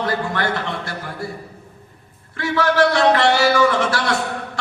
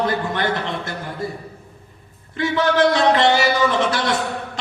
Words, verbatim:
Wala kumain, nakalagang madi. Revival lang kayo, nakatangas